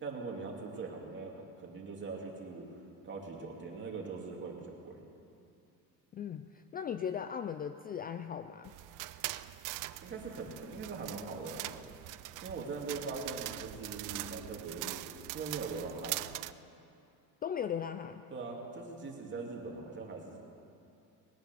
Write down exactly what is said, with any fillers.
但如果你要住最好的，那肯定就是要去住高级酒店，那个就是会比较贵。嗯，那你觉得澳门的治安好吗？应该是很，应该是还蛮好的，因为我这边被发现就是蛮特别的，因为没有流浪汉。都没有流浪汉。对啊，就是即使在日本，好像还是